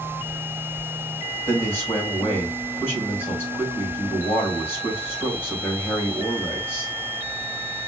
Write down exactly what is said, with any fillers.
Then they swam away, pushing themselves quickly through the water with swift strokes of their hairy oar legs.